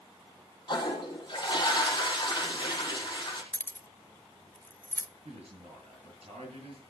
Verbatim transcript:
He is not advertising his